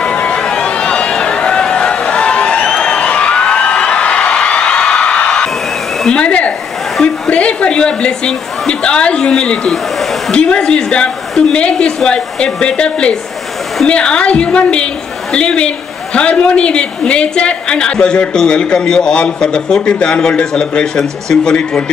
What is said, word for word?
Mother, we pray for your blessings with all humility. Give us wisdom to make this world a better place. May all human beings live in harmony with nature and... Pleasure to welcome you all for the fourteenth annual day celebrations Symphony twenty